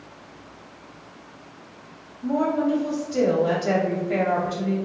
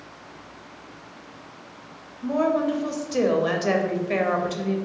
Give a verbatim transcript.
More wonderful still, at every fair opportunity